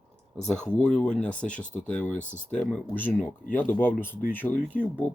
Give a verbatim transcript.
захворювання сечостатевої системи у жінок. Я добавлю сюди і чоловіків, бо